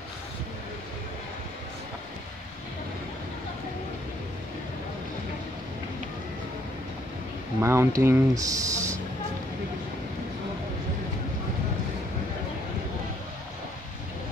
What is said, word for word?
Mountains.